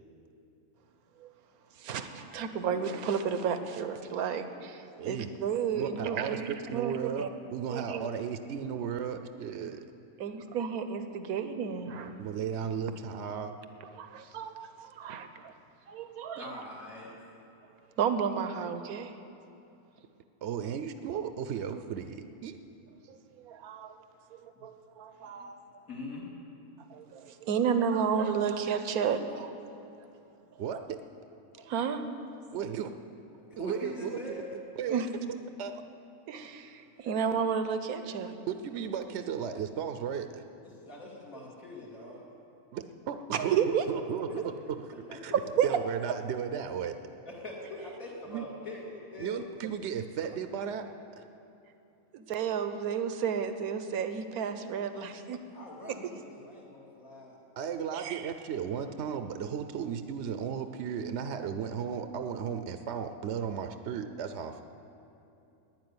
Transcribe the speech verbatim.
Talk about you pull up in the backyard. Like, it's Yeah. We're gonna have all the scripts in the world. We're gonna have all the A C in the world. Shit. And you still here instigating. I'm gonna lay down a little towel. Don't blow my high, okay? Oh, and you smoke? Oh, yeah, for the eat. Mm-hmm. Ain't nothing wrong with a little ketchup. What? Huh? What you? What? Ain't nothing wrong with a little ketchup. What you mean by ketchup? Like the sauce, right? Yeah, we're not doing that way. You know, people get affected by that. Zay, Zay was saying, Zay was saying he passed red light. I ain't gonna lie, I did that shit one time, but the hoe told me she wasn't on her period, and I had to went home. I went home and found blood on my shirt. That's how I